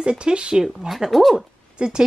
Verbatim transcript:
It's a tissue. Ooh, it's a tissue.